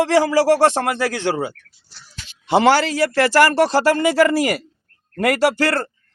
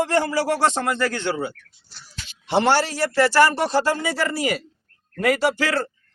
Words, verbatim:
तो भी हम लोगों को समझने की जरूरत है। हमारी ये पहचान को खत्म नहीं करनी है, नहीं तो फिर